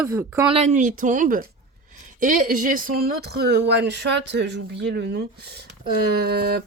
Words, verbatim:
Quand la nuit tombe. Et j'ai son autre one shot, j'ai oublié le nom. Euh,